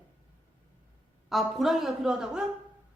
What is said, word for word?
아, 보라기가 필요하다고요?